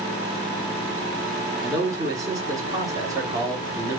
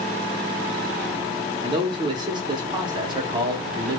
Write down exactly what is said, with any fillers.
Those who assist this process are called